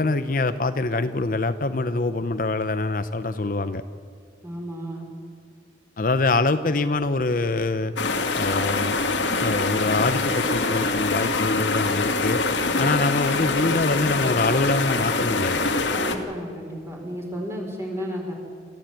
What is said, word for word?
தானே இருக்கீங்க, அதை பார்த்து எனக்கு அனுப்பிவிடுங்க, லேப்டாப் மட்டும் ஓப்பன் பண்ணுற வேலை தானே அசால்ட்டாக சொல்லுவாங்க. ஆமா. அதாவது அளவுக்கு அதிகமான ஒரு ஒரு ஆதிக்கத்தை செலுத்துறதுக்கு வாய்ப்பு இருக்குது. ஆனால் நம்ம வந்து வீடை வந்து நம்ம ஒரு அலுவலகமாக மாற்ற முடியாது. கண்டிப்பா, கண்டிப்பா. நீங்க சொன்ன விஷயங்கள நான்